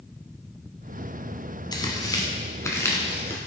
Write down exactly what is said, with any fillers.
(no speech)